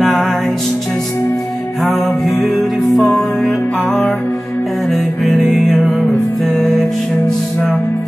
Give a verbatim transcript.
Nice, just how beautiful you are, and I really your reflections are